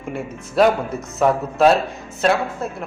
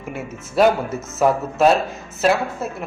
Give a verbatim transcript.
దిశగా ముందుకు సాగుతారు. శ్రమకు తగిన